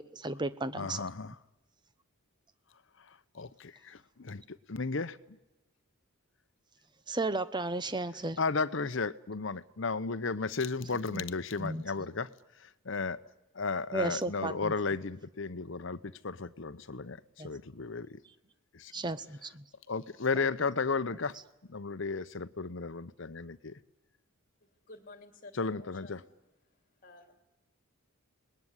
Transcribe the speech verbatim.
Celebrate பண்ணுறாங்க sir. Okay, thank you. நீங்கள் sir? Doctor அனுஷியாங்க sir. ஆ doctor Anushiya, good morning. நான் உங்களுக்கு மெசேஜும் போட்டிருந்தேன் இந்த விஷயமா, ஞாபகம் இருக்கா? ஓரல் ஹைஜீன் பற்றி எங்களுக்கு ஒரு நாள் பிச் பர்ஃபெக்ட்ல வந்து சொல்லுங்கள். So it will be very okay. வேறு யாருக்காவது தகவல் இருக்கா? நம்மளுடைய சிறப்பு விருந்தினர் வந்துட்டாங்க இன்னைக்கு. Good morning sir. சொல்லுங்கள் தனஜா.